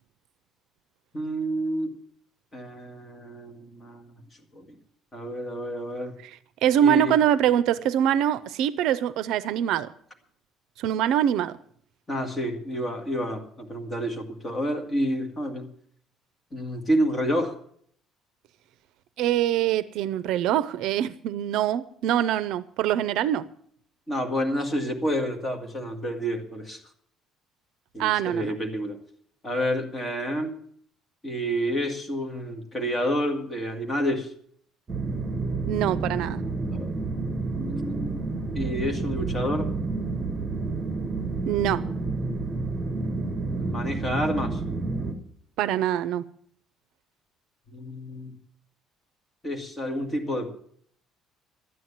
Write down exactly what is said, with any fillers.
Mm, eh, macho, papi. A ver, a ver, a ver. Es humano cuando me Eh, preguntas qué es humano, sí, pero es, o sea, es animado. Es un humano animado. ah, sí, iba, iba a preguntar eso justo. A ver, y déjame pen- mm, ¿tiene un reloj? Eh, ¿tiene un reloj? Eh, no, no, no, no. Por lo general no. No, bueno, no sé si se puede, pero estaba pensando en Ben diez, por eso. Y Ah, no, no, serie de no. película. A ver, eh, ¿y es un criador de animales? No, para nada. ¿Y es un luchador? No, ¿Maneja armas? para nada, no. Mm, ¿Es algún tipo de